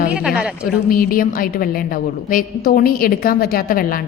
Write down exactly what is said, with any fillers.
ഒരു മീഡിയം ആയിട്ട് വെള്ളം ഉണ്ടാവുള്ളൂ. തോണി എടുക്കാൻ പറ്റാത്ത വെള്ളം